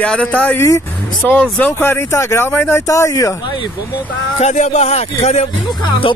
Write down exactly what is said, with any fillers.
A piada tá aí, solzão quarenta graus, mas nós tá aí, ó. Aí, vamos montar. Cadê a barraca? Cadê? Então